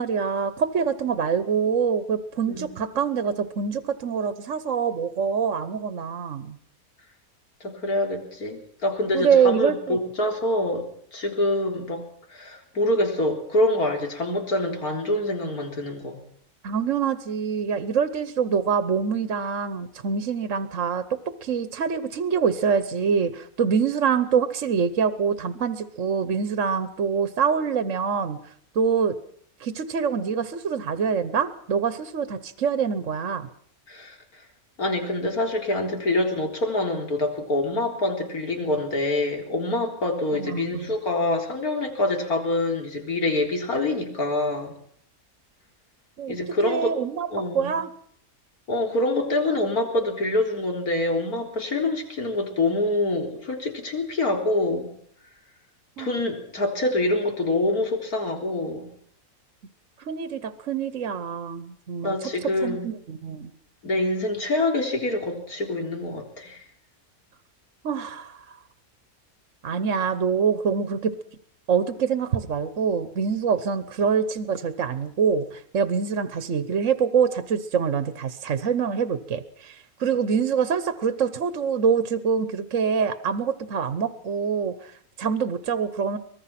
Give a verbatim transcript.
말이야. 커피 같은 거 말고, 그 본죽 음, 가까운 데 가서 본죽 같은 거라도 사서 먹어. 아무거나. 진짜 그래야겠지. 나 근데 진짜 그래, 이럴 잠을 때. 못 자서 지금 막 모르겠어. 그런 거 알지? 잠 못 자면 더 안 좋은 생각만 드는 거. 당연하지. 야, 이럴 때일수록 너가 몸이랑 정신이랑 다 똑똑히 차리고 챙기고 있어야지. 또 민수랑 또 확실히 얘기하고 단판 짓고 민수랑 또 싸우려면 또 기초 체력은 네가 스스로 다져야 된다? 너가 스스로 다 지켜야 되는 거야. 아니, 근데 사실 걔한테 빌려준 오천만 원도 나 그거 엄마 아빠한테 빌린 건데, 엄마 아빠도 이제 어. 민수가 상견례까지 잡은 이제 미래 예비 사위니까, 뭐 이제 그런 어떡해. 것, 엄마 아빠 어, 거야? 어, 그런 것 때문에 엄마 아빠도 빌려준 건데, 엄마 아빠 실망시키는 것도 너무 솔직히 창피하고, 돈 자체도 이런 것도 너무 속상하고, 큰일이다, 큰일이야. 정말 나 지금 첩첩산중이네. 내 인생 최악의 시기를 거치고 있는 것 같아. 아, 아니야, 너 너무 그렇게 어둡게 생각하지 말고, 민수가 우선 그럴 친구가 절대 아니고, 내가 민수랑 다시 얘기를 해보고, 자초지종을 너한테 다시 잘 설명을 해볼게. 그리고 민수가 설사 그랬다고 쳐도, 너 지금 그렇게 아무것도 밥 안 먹고, 잠도 못 자고, 그런,